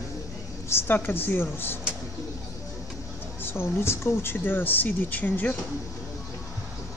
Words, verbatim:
stuck at zeros. So let's go to the C D changer.